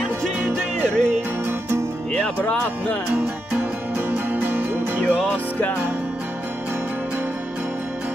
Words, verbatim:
Четыре и обратно у киоска.